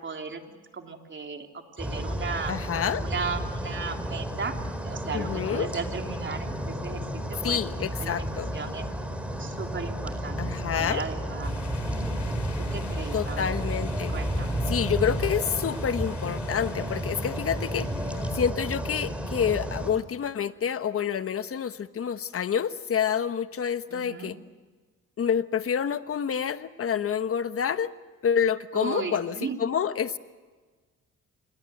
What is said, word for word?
poder como que obtener una Ajá. una una meta, o sea, lo que tú Ujú. deseas terminar en este ejercicio, pues, Sí, la exacto. alimentación es superimportante, Ajá. primera de todas. ¿Tú qué crees? A ver, Totalmente. cuéntame. Sí, yo creo que es superimportante, porque es que fíjate que siento yo que que, ah, últimamente, o bueno, al menos en los últimos años, se ha dado mucho esto de Ujú. que me prefiero no comer para no engordar, pero lo que como, Uy, cuando sí sí. como es